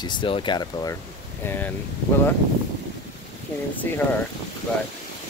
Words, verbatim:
She's still a caterpillar. And Willa, can't even see her, but